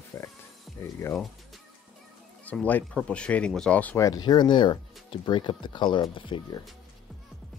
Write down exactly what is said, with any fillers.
Perfect. There you go. Some light purple shading was also added here and there to break up the color of the figure.